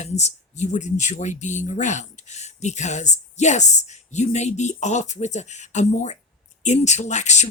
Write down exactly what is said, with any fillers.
you would enjoy being around. Because, yes, you may be off with a, a more intellectual